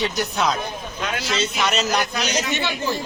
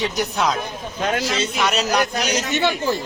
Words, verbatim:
যে স্যার সেই স্যারের নাতি